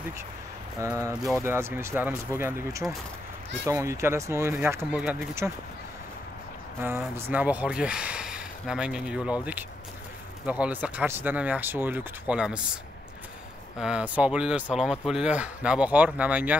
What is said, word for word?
Bu yoqda ozgina ishlarimiz bo'lganligi uchun, bu tomonga ikkalasining o'yini yaqin bo'lganligi uchun biz Navbahorga, Namanganga yo'l oldik. Xudo xolasa Qarshidan ham yaxshi o'yin kutib qolamiz. Sog' bo'linglar, salomat bo'linglar. Navbahor, Namangan